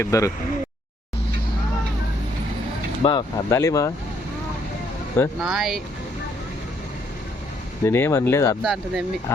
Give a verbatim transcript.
ఇద్దరు మా అద్దాలేమా నేనేం అనలేదు.